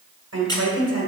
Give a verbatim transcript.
I am quite content